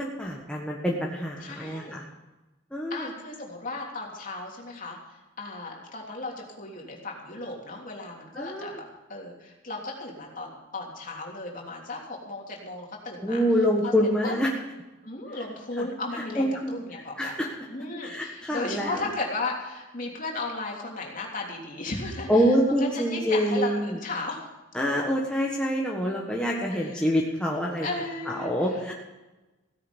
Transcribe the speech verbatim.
มันต่างกัน มันเป็นปัญหาใชไหม่ อะคะ? เออา อ คือสมมุติว่าตอนเช้า ใช่ไหมคะ อ่า ตอนนั้นเราจะคุยอยู่ในฝั่งยุโรปเนาะ เวลามันก็จะแบเออ บ เออ เราก็ตื่นมาตอน ตอนเช้าเลยประมาณสัก หกโมงเจ็ดโมง เราก็ตื่โนมา อ้โฮ ลงทุนมพอเสร็จปาุ๊บ ก อืม ลงทคุ่ะ น อ้าว มันมีแรงกระตุ้นไงบอกแล้ว อืม ค่โดะ ยเฉแลพ้าะถ้ว าเกิดว่ามีเพื่อนออนไลน์คนไหนหน้าตาดี ๆ โอ้ มันก็จจะยิ่งริง อยากให้เราตื่นเช้า ๆ ๆ อา เออ ใช่ ๆ เนาะ เราก็อยากจะเห็นชีวิตเขา อะไรเของเขา ออ